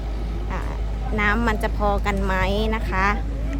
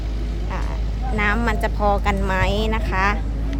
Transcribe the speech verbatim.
น้ำมันจะพอกันไหมนะคะ